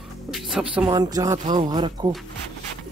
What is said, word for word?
सब सामान जहाँ था वहाँ रखो।